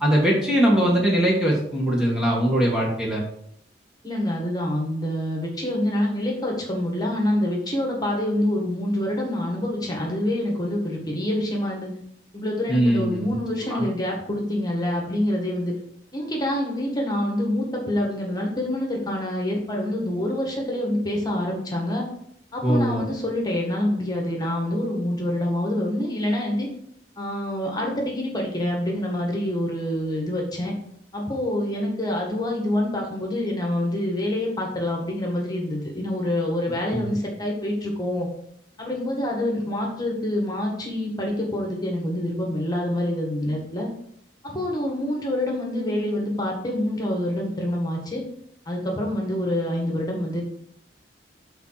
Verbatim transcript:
அந்த வெற்றிய நம்ம வந்துட்டு நிலைக்க வச்சுக்க முடிஞ்சதுங்களா? உங்களுடைய வாழ்க்கையில? இல்லங்க. அதுதான். அந்த வெற்றிய வந்து என்னால நிலைக்க வச்சுக்க முடியல. ஆனா, அந்த வெற்றியோட பாதை வந்து ஒரு மூன்று வருடம் நான் அனுபவிச்சேன். அதுவே எனக்கு வந்து ஒரு பெரிய விஷயமா இருந்தது. இவ்வளோ தூரம் எனக்கு இந்த ம். ஒரு மூன்று வருஷம் நிச்சயமா. நீங்க கேப் குடுத்தீங்கல்ல, அப்படிங்கிறதே வந்து ஏன்னு கேட்டா, எங்க வீட்ல நான் வந்து மூத்த பிள்ளை அப்படிங்கிறதுனால, திருமணத்திற்கான ஏற்பாடு வந்து இந்த ஒரு வருஷத்திலேயே வந்து பேச ஆரம்பிச்சாங்க. ஓ! அப்போ நான் வந்து சொல்லிட்டேன், "என்னால முடியாது. நான் வந்து ஒரு மூன்று வருடமாவது வந்து இல்லன்னா வந்து ஆ அடுத்த டிகிரி படிக்கிறேன்." அப்படிங்கிற மாதிரி ஒரு இது வச்சேன். அப்போ எனக்கு அதுவா, இதுவான்னு பார்க்கும்போது நம்ம வந்து வேலையே பார்த்துடலாம் அப்படிங்கிற மாதிரி இருந்தது. ஏன்னா ஒரு ஒரு வேலையில வந்து செட் ஆகி போயிட்டுருக்கோம். அப்படிங்கும்போது அது எனக்கு மாற்றுறதுக்கு மாற்றி படிக்க போறதுக்கு எனக்கு வந்து விருப்பம் இல்லாத மாரி இருந்தது அந்த நேரத்துல. அப்போ வந்து ஒரு மூன்று வருடம் வந்து வேலை வந்து பார்த்தேன். மூன்றாவது வருடம் திருமணம் ஆச்சு. அதுக்கப்புறம் வந்து ஒரு ஐந்து வருடம் வந்து